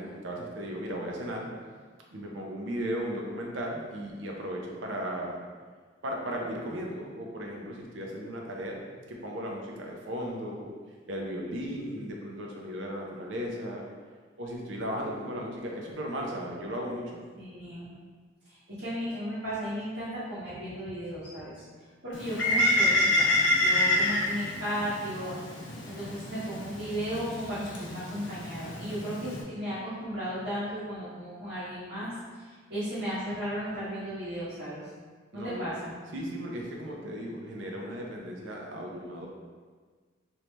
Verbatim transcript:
Entonces te digo, mira, voy a cenar y me pongo un video, un documental y, y aprovecho para, para, para ir comiendo. O por ejemplo, si estoy haciendo una tarea, que pongo la música de fondo, el violín, de pronto el sonido de la naturaleza, o si estoy lavando con la música. Eso es normal, ¿sabes? Yo lo hago mucho. Sí. Es que a mí me pasa, a mí me encanta comer viendo videos, ¿sabes? Porque yo como estoy, yo como en el patio, entonces me pongo un video para que me acompañar. Y yo creo que me he acostumbrado tanto que cuando como con alguien más, ese me hace raro estar viendo videos, ¿sabes? ¿No, no te pasa? Sí, sí, porque es que como te digo, genera una dependencia abrumadora.